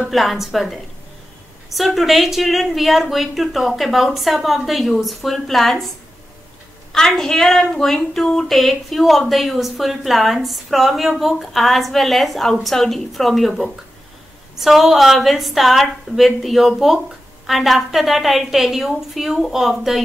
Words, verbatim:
plants were there. So today children, we are going to talk about some of the useful plants, and here I am going to take few of the useful plants from your book as well as outside from your book. So uh, we'll start with your book, and after that I'll tell you few of the